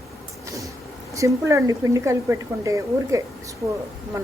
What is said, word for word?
Simple అండి. పిండి కలిపి పెట్టుకుంటే ఊరికే స్పూ మన